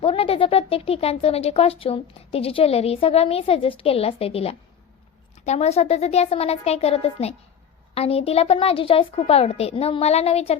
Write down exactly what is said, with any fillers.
पूर्ण त्याचं प्रत्येक ठिकाणचं म्हणजे कॉस्ट्यूम, तिची ज्वेलरी सगळं मी सजेस्ट केलेलं असते तिला. त्यामुळे स्वतःचं ती असं मनाच काही करतच नाही. आणि तिला पण माझी चॉईस खूप आवडते. न मला न विचारता